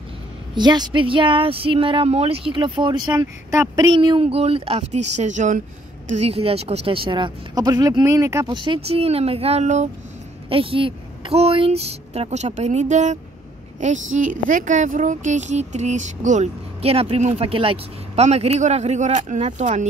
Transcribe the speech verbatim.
Γεια σας παιδιά, σήμερα μόλις κυκλοφόρησαν τα Premium Gold αυτής της σεζόν του δύο χιλιάδες είκοσι τέσσερα. Όπως βλέπουμε είναι κάπως έτσι, είναι μεγάλο, έχει coins τριακόσια πενήντα, έχει δέκα ευρώ και έχει τρία gold και ένα premium φακελάκι. Πάμε γρήγορα γρήγορα να το ανοίξουμε.